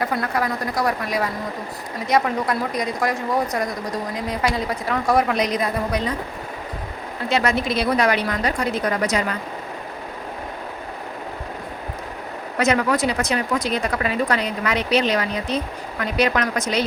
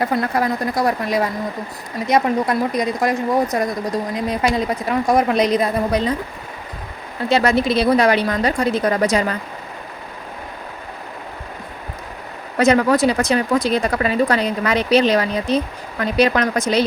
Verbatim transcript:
પણ નખાવાનું હતું ને કવર પણ લેવાનું હતું અને ત્યાં પણ દુકાન મોટી હતી તો કલેક્શન બહુ જ સરસ હતું બધું અને મેં ફાઇનલી પછી ત્રણ કવર પણ લઈ લીધા હતા મોબાઈલના અને ત્યારબાદ નીકળી ગયા ગુંદાવાડીમાં અંદર ખરીદી કરવા બજારમાં બજારમાં પહોંચીને પછી અમે પહોંચી ગયા હતા કપડાની દુકાને કેમ કે મારે એક પેર લેવાની હતી અને પેર પણ અમે પછી લઈ